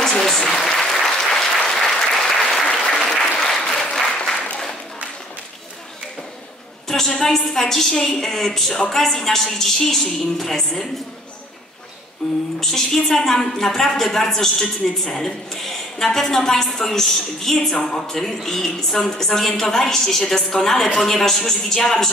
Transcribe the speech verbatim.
cieszy. Proszę Państwa, dzisiaj przy okazji naszej dzisiejszej imprezy przyświeca nam naprawdę bardzo szczytny cel. Na pewno Państwo już wiedzą o tym i zorientowaliście się doskonale, ponieważ już widziałam, że